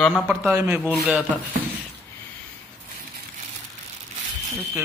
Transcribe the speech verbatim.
करना पड़ता है, मैं भूल गया था।